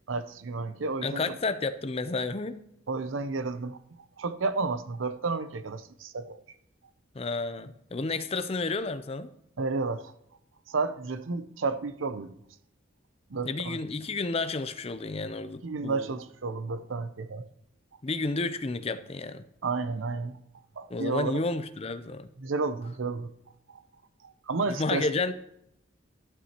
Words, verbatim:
Ertesi gün on iki. O Ben yüzden kaç çok, saat yaptım mesai bugün? o yüzden gerildim. Çok yapmadım aslında. Dörtten on ikiye kadar sekiz saat olmuş. Ha. E bunun ekstrasını veriyorlar mı sana? Veriyorlar. Saat ücretim çarpı iki oluyor işte. E bir Dörtten gün, on iki. iki gün daha çalışmış oldun yani orada. İki gün daha Bu- çalışmış oldum dörtten on ikiye kadar. Bir günde üç günlük yaptın yani. Aynen aynen. O İyi zaman iyi oldu. olmuştur abi sana. Güzel oldu güzel oldu. Ama Cuma stres. gecen